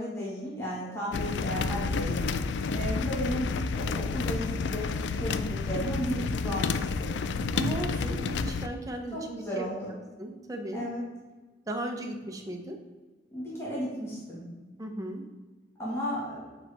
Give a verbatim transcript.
değil. Yani tahmin edilen her şey. E, bu da benim okulda yüklediklerim bir kullanması. Ama sen kendin için güzel yapacaksın. Tabii. Evet. Daha önce gitmiş miydin? Bir kere gitmiştim. Hı hı. Ama